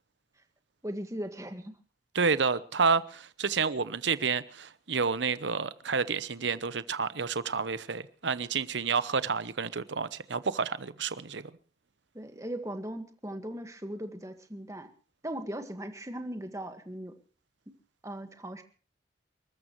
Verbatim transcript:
我只记得这个。对的，他之前我们这边有那个开的点心店，都是茶要收茶位费啊。你进去你要喝茶，一个人就是多少钱？你要不喝茶，那就不收你这个。对，而且广东广东的食物都比较清淡，但我比较喜欢吃他们那个叫什么牛，呃，潮